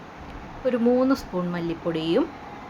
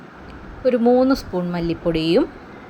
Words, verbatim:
ഒരു മൂന്ന് സ്പൂൺ മല്ലിപ്പൊടിയും